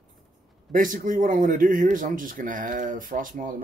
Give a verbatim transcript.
basically what I'm going to do here is I'm just going to have Frostmaw